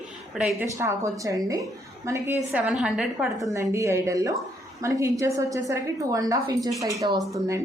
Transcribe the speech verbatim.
ఇప్పుడైతే స్టాక్ వచ్చండి మనకి సెవెన్ హండ్రెడ్ పడుతుందండి ఐడల్లో. మనకి ఇంచెస్ వచ్చేసరికి టూ అండ్ హాఫ్ ఇంచెస్ అయితే వస్తుందండి.